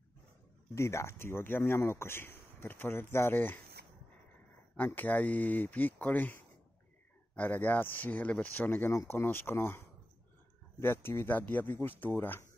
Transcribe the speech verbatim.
didattico, chiamiamolo così, per poter dare anche ai piccoli, ai ragazzi, alle persone che non conoscono le attività di apicoltura,